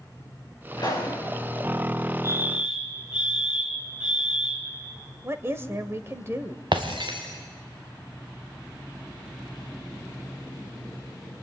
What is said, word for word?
What is there we can do?